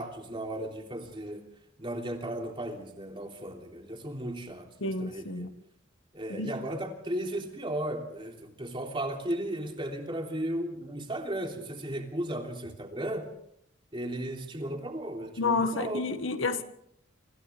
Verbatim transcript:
chatos na hora de fazer, na hora de entrar no país, né? Na alfândega. Eles já são muito chatos na Sim, estrangeria. sim. É, e agora tá três vezes pior. É, o pessoal fala que ele- eles pedem para ver o, o Instagram. Se você se recusa a abrir o seu Instagram, eles te mandam para volta, eles te mandam de Nossa, volta. e, e